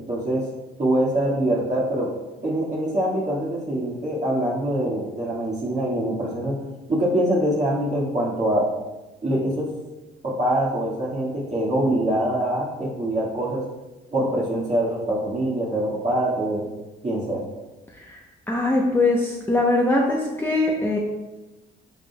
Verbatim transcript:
Entonces tuve esa libertad, pero en, en ese ámbito, antes de seguirte hablando de, de la medicina y en el proceso, ¿tú qué piensas de ese ámbito en cuanto a le- esos papás o esa gente que es obligada a estudiar cosas por presión, sea de los familia, sea de los papás, de quien sea? Ay, pues la verdad es que